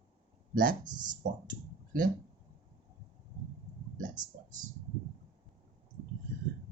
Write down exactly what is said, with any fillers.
black spot. Clear? Black spots.